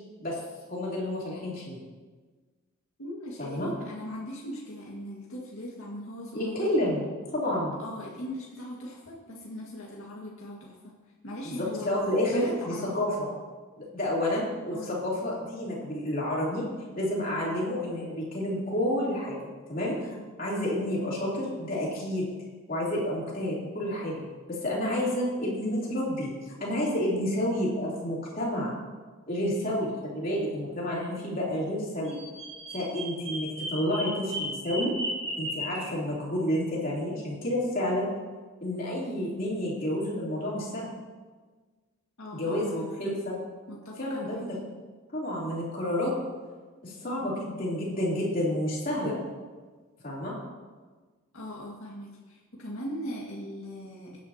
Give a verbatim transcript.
بس هم ده اللي هم فالحين فيه. أنا شايفة فاهمة؟ أنا ما عنديش مشكلة إن الطفل يطلع من هو صغير يتكلم طبعا. اه الإنجليش بتاعه تحفة، بس في نفس الوقت العربي بتاعه تحفة. معلش بالظبط، في هو الأول وفي الآخر دي اه ثقافة. ده أولا، اه والثقافة دينك بالعربي لازم أعلمه إن بيتكلم كل حاجة تمام. عايزة ابني يبقى شاطر ده أكيد، وعايزة يبقى مجتهد وكل حاجة، بس أنا عايزة ابني متربي. أنا عايزة ابني سوي يبقى في مجتمع غير سوي. خلي بالك المجتمع اللي احنا فيه بقى غير سوي، فانت انك تطلعي طفل سوي انت عارفه المجهود اللي انت هتعمليه. عشان كده فعلا ان اي اتنين يتجوزوا ده الموضوع مش سهل. اه اه جواز فعلا والخلفه متفقة فعلا ده من معاكي. طبعا من القرارات الصعبه جدا جدا جدا ومش سهله. فاهمه؟ اه اه فاهماكي. وكمان